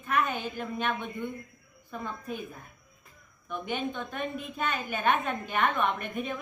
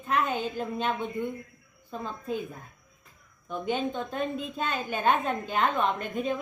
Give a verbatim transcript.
થાય એટલે ત્યાં બધું સમાપ્ત થઈ જાય. તો બેન તો ત્રણ દી થાય એટલે રાજાને કે હાલો આપણે ઘરે